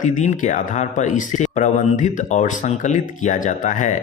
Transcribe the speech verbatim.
प्रतिदिन के आधार पर इसे प्रबंधित और संकलित किया जाता है।